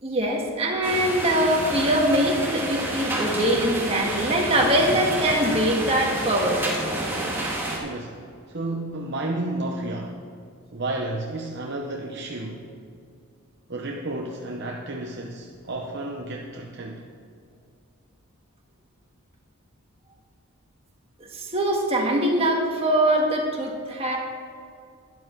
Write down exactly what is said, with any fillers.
Yes, and uh, fear makes you feel obey instantly. Like awareness can break that power. Yes. So, the mining mafia violence is another issue. Reports and activists often get threatened. So standing up for the truth ha-